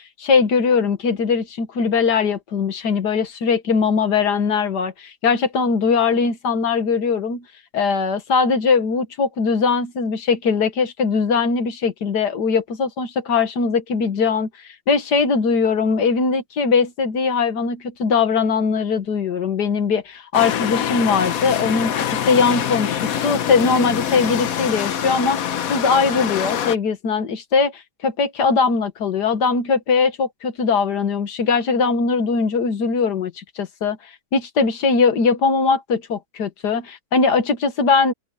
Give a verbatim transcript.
Şey görüyorum, kediler için kulübeler yapılmış. Hani böyle sürekli mama verenler var. Gerçekten duyarlı insanlar görüyorum. Ee, sadece bu çok düzensiz bir şekilde, keşke düzenli bir şekilde bu yapılsa, sonuçta karşımızdaki bir can. Ve şey de duyuyorum, evindeki beslediği hayvana kötü davrananları duyuyorum. Benim bir arkadaşım vardı. Onun işte yan komşusu se- normalde sevgilisiyle yaşıyor ama kız ayrılıyor sevgilisinden. İşte köpek adamla kalıyor. Adam köpeğe çok kötü davranıyormuş. Gerçekten bunları duyunca üzülüyorum açıkçası. Hiç de bir şey ya- yapamamak da çok kötü. Hani açıkçası ben